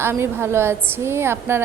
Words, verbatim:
আমি ভালো আছি। আপনারা